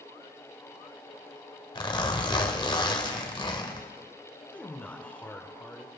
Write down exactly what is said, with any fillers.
I'm not hard-hearted.